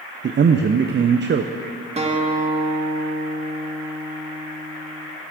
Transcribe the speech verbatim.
The engine became choked.